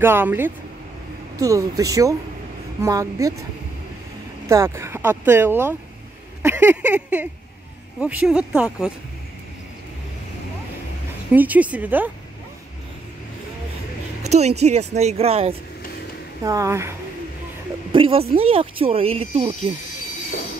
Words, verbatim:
Гамлет. Тут, тут еще Макбет. Так, Отелло. В общем, вот так вот. Ничего себе, да? Кто, интересно, играет? А, привозные актеры или турки?